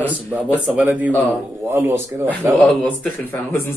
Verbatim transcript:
بص بقى بصه بلدي وقلوص كده وقلوص تخن فاهم.